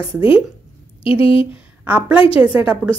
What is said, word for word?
వస్తుంది. ఇది అప్లై చేసేటప్పుడు